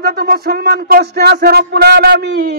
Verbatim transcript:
যত মুসলমান কষ্টে আছে রব্বুল আলামিন